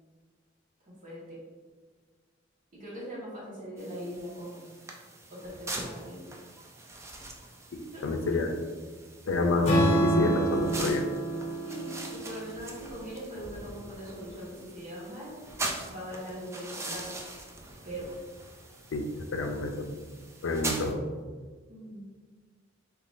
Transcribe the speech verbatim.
tan fuerte. Y creo que sería más fácil salir de la isla con otra persona. También sería, sería más difícil de resolver todavía. El problema con ellos fue buscar cómo poner soluciones. Si llegan mal, va a haber algo de verdad. Pero. Sí, esperamos eso. Pues,